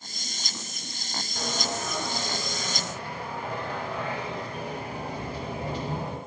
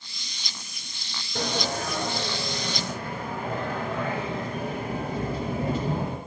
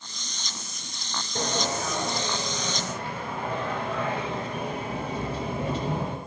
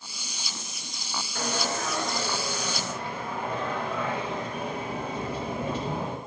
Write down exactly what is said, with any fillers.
(no speech)